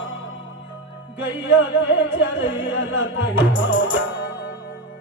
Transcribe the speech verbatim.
गैया के चरैया कहिया